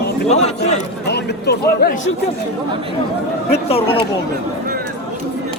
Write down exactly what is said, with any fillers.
Tamam bitti o zaman. Bitti organa oldu.